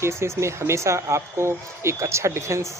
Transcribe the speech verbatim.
cases में हमेशा आपको एक अच्छा डिफेंस